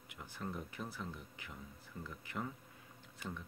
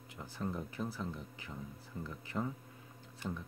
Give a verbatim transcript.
자, 삼각형, 삼각형, 삼각형, 삼각형.